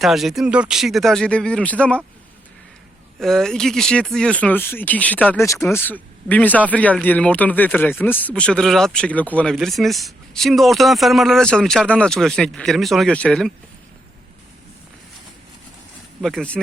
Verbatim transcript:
tercih ettim. dört kişilik de tercih edebilir misiniz ama iki kişi yatıyorsunuz, iki kişi tatile çıktınız. Bir misafir geldi diyelim, ortanıza yatıracaksınız. Bu çadırı rahat bir şekilde kullanabilirsiniz. Şimdi ortadan fermuarları açalım. İçeriden de açılıyor sinekliklerimiz. Onu gösterelim. Bakın sinek